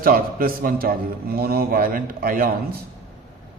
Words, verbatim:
charge, plus one charge, monovalent ions